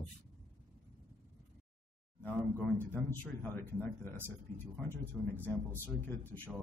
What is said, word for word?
Now I'm going to demonstrate how to connect the S F P two hundred to an example circuit to show